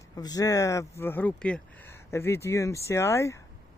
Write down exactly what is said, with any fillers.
вже в групі від ю ем сі ай